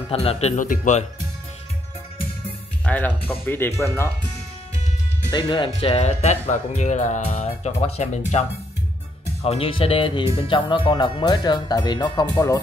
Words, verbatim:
thành là trình nó tuyệt vời. Đây là copy điểm của em nó. Tí nữa em sẽ test và cũng như là cho các bác xem bên trong. Hầu như xê đê thì bên trong nó con nào cũng mới trơn, tại vì nó không có lỗ